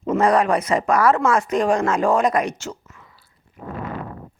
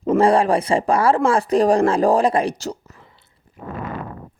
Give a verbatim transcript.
ഒന്നേകാൽ വയസ്സായപ്പോൾ ആറ് മാസത്തേക്ക് നല്ലപോലെ കഴിച്ചു.